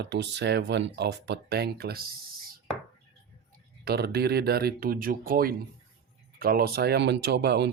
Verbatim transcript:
to seven of Pentacles. Terdiri dari tujuh koin. Kalau saya mencoba untuk